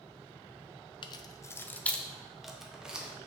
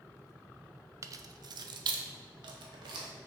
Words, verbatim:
(no speech)